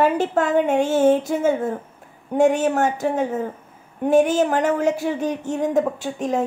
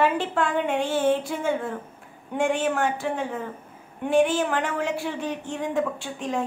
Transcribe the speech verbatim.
கண்டிப்பாக நிறைய ஏற்றங்கள் வரும், நிறைய மாற்றங்கள் வரும். நிறைய மன உளைச்சல்கள் இருந்த பட்சத்தில்